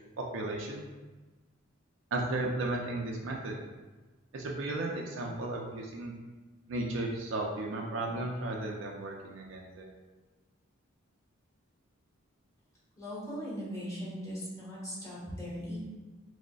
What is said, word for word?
population. After implementing this method, it's a brilliant example of using nature to solve human problems rather than working against it. Local innovation does not stop there